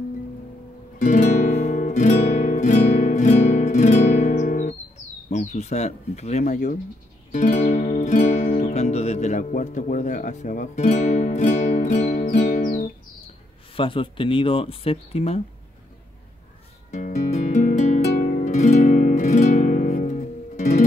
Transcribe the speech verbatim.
Vamos a usar Re mayor, tocando desde la cuarta cuerda hacia abajo, Fa sostenido séptima,